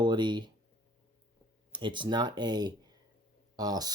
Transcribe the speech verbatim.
It's not a uh,